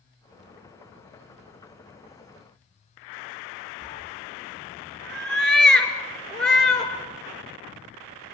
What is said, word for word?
(no speech)